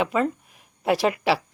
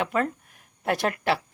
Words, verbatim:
आपण त्याच्यात टाक